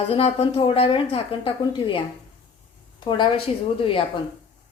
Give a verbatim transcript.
अजून आपण थोडा वेळ झाकण टाकून ठेवूया, थोडा वेळ शिजवू देऊया आपण।